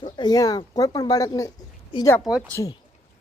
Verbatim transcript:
તો અહીંયા કોઈ પણ બાળકને ઈજા પહોંચશે